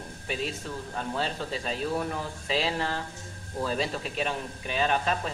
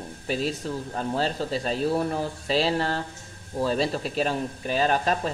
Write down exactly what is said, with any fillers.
pedir sus almuerzos, desayunos, cena o eventos que quieran crear acá, pues